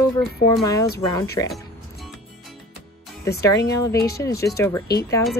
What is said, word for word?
over four miles round trip. The starting elevation is just over eight thousand